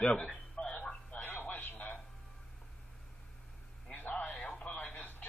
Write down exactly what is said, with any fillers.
devil.